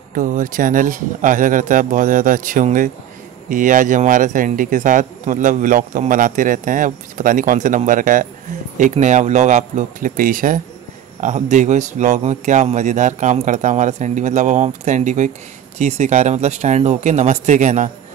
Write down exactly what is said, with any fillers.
तो और चैनल आशा करते हैं आप बहुत ज़्यादा अच्छे होंगे। ये आज हमारे सैंडी के साथ मतलब व्लॉग तो हम बनाते रहते हैं, अब पता नहीं कौन से नंबर का है, एक नया व्लॉग आप लोग के लिए पेश है। आप देखो इस व्लॉग में क्या मज़ेदार काम करता है हमारा सैंडी। मतलब अब हम सैंडी को एक चीज़ सिखा रहे हैं, मतलब स्टैंड होके नमस्ते कहना।